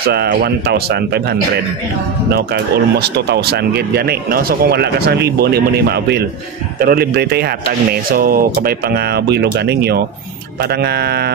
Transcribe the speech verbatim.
sa one thousand five hundred no, kag almost two thousand gid gani no. So kung wala ka sang libo hindi mo ni ma-avail, pero libre tay hatag ni. So kabay pa nga builogan ninyo para nga